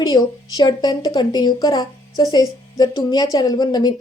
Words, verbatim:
Video शेवटपर्यंत continue करा. तसेच जर तुम्ही या चॅनलवर नवीन